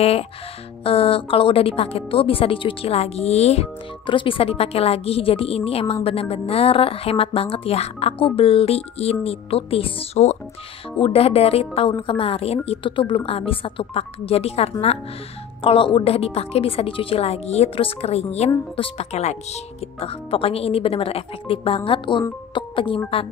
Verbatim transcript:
Uh, kalau udah dipakai tuh bisa dicuci lagi, terus bisa dipakai lagi. Jadi ini emang bener-bener hemat banget ya. Aku beli ini tuh tisu udah dari tahun kemarin, itu tuh belum habis satu pak. Jadi karena kalau udah dipakai bisa dicuci lagi, terus keringin, terus pakai lagi gitu. Pokoknya ini bener-bener efektif banget untuk penyimpan